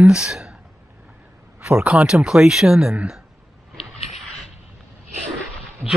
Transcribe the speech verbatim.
for contemplation and